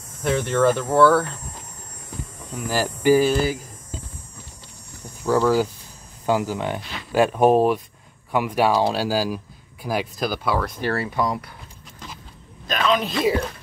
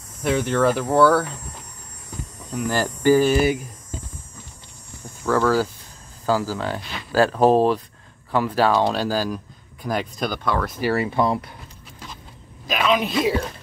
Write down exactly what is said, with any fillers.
There's your reservoir. And that big this rubber, this tons of mesh. That hose comes down and then connects to the power steering pump down here.